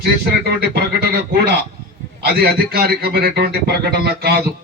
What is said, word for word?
చేసినటువంటి ప్రకటన కూడా అది అధికారికమైనటువంటి ప్రకటన కాదు.